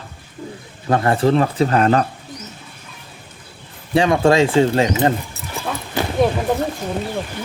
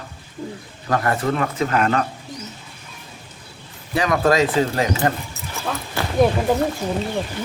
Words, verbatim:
มักหาศูนย์มักสิบหาเนาะแย่มักตัวใดซื้อเลขเงินเด็กมันจะไม่ศูนย์เลย